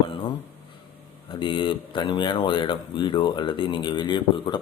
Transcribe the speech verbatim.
பண்ணும். அது தனிமையான ஒரு இடம், வீடோ அல்லது நீங்கள் வெளியே போய் கூட